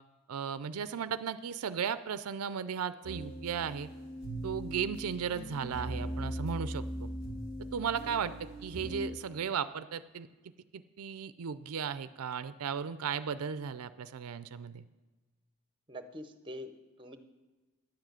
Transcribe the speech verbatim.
अ, म्हणजे असं म्हणतात ना, की सगळ्या प्रसंगामध्ये हा जो यू-पी-आय आहे, तो गेम चेंजरच झाला आहे, आपण असं म्हणू शकतो. तर तुम्हाला काय वाटतं, की हे जे सगळे वापरतात ते किती किती योग्य आहे का? आणि त्यावरून काय बदल झालाय आपल्या सगळ्यांच्यामध्ये? नक्कीच ते तुम्ही